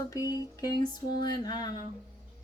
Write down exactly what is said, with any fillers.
Be getting swollen, I don't know.